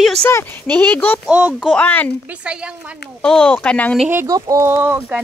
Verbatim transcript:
Sa nihigop og kuan. Bisayang manok. Oh, kanang nihigop og